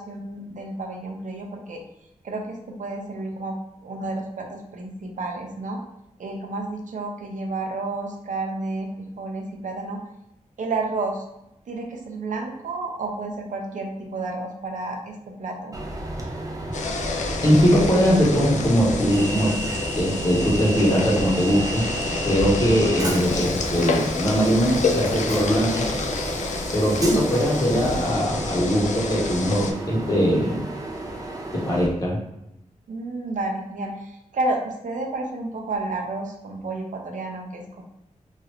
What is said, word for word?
del pabellón criollo, porque creo que este puede servir como uno de los platos principales, ¿no? Eh, como has dicho, que lleva arroz, carne, frijoles y plátano. ¿El arroz tiene que ser blanco o puede ser cualquier tipo de arroz para este plato? En sí lo puedes hacer como, como tú, como, este, tú te fijas, como te gusta. Creo que este, la mayormente se hace por blanco, pero sí lo puedes hacer a, al gusto que mejor este, te parezca. Mm, vale, genial. Claro, se debe parecer un poco al arroz con pollo ecuatoriano, que es como